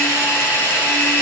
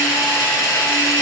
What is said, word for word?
(no speech)